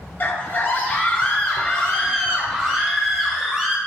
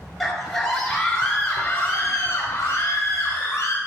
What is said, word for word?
(no speech)